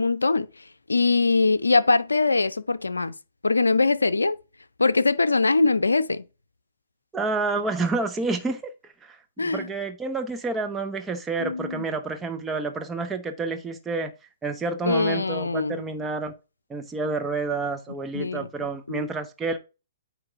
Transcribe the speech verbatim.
un montón. Y, y aparte de eso, ¿por qué más? ¿Por qué no envejecerías? Porque ese personaje no envejece. Ah, bueno, sí. Porque quién no quisiera no envejecer, porque mira, por ejemplo, el personaje que tú elegiste en cierto momento va a Mm, terminar en silla de ruedas, abuelita, sí. pero mientras que él